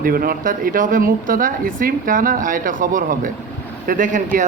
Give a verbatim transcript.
দিবেন, অর্থাৎ এটা হবে মুবতাদা, ইসিম, কানা, আর এটা খবর হবে। তো দেখেন কি